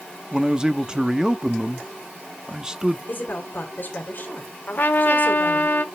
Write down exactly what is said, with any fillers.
When I was able to reopen them, I stood... Isabel thought this rather sharp. She also